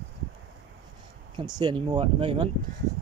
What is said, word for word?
Can't see any more at the moment.